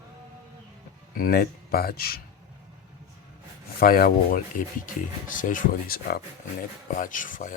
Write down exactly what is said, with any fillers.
net patch firewall A P K. Search for this app, net patch firewall.